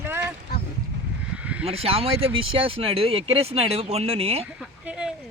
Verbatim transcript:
మరి శ్యామ్ అయితే విష్ చేస్తున్నాడు, ఎక్కిరిస్తున్నాడు పొన్నుని.